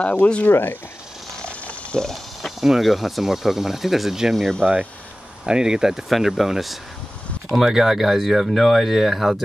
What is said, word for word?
I was right. But I'm gonna go hunt some more Pokemon. I think there's a gym nearby. I need to get that defender bonus. Oh my god, guys, you have no idea how